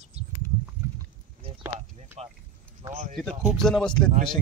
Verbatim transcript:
तिथं खूप जण बसलेत फिशिंग